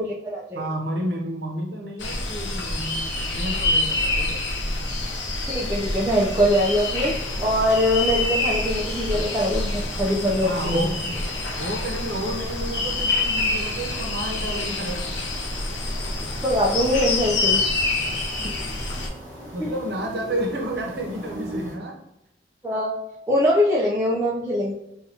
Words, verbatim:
लेकर आ जाइए। हाँ, हमारी मम्मी तो नहीं है, ठीक है ठीक है, बहन को ले आई होगी और मेरे से खाने पीने की चीज़ें लेकर आई खड़ी खड़ी होती है। तो आ दूँगी ऐसे ना चाहते वो कहते हैं अभी से। हाँ, उनो भी खेलेंगे, उनो भी खेलेंगे।